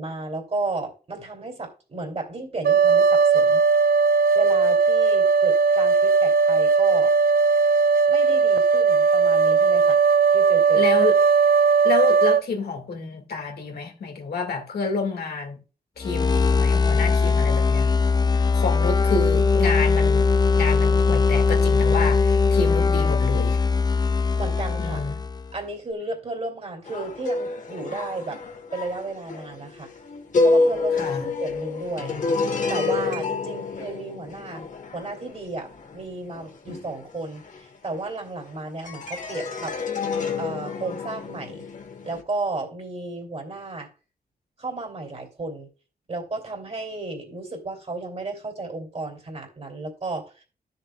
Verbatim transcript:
มา แล้วก็มันทำให้สับ เหมือนแบบยิ่งเปลี่ยนยิ่งทำให้สับสน เวลาที่เกิดการฟีดแบ็กไปก็ไม่ได้ดีขึ้น ประมาณนี้ใช่ไหมคะ ที่เจอ ๆ? แล้ว แล้ว แล้วทีมของคุณตาดีไหม? หมายถึงว่าแบบเพื่อนร่วมงาน ทีม ไหม หัวหน้าทีม อะไรแบบเนี้ย ของนุชคืองานมัน งานมันห่วยแตกก็จริง แต่ว่าทีมนุชดีหมดเลย เหมือนกันอืค่ะ ม อันนี้คือเลือกเพื่อนร่วมงาน คือที่ยังอยู่ได้แบบเป็นระยะเวลานานน่ะค่ะ เพราะว่าเพื่อนร่วมค่งานะ ส่วนหนึ่งด้วย แต่ว่าจริงๆ เคยมีหัวหน้า หัวหน้าที่ดีอะ มีมาอยู่ สอง คน แต่ว่าหลังๆ มาเนี่ยเหมือนเขาเปลี่ยนปรับ เอ่อ โครงสร้างใหม่ แล้วก็มีหัวหน้าเข้ามาใหม่หลายคน แล้วก็ทำให้รู้สึกว่าเขายังไม่ได้เข้าใจองค์กรขนาดนั้น แล้วก็